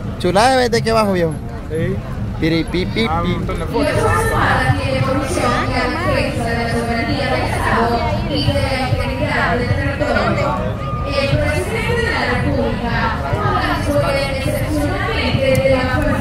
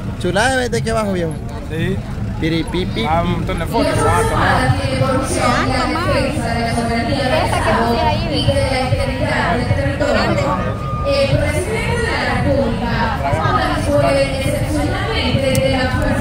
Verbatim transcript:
Chulada, ¿ves de qué bajo, viejo? Sí. Piripipi. Ah, un montón de fotos.